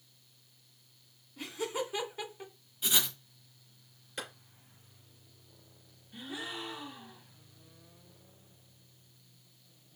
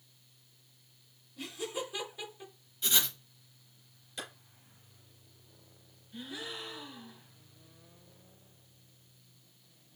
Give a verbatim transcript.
(no speech)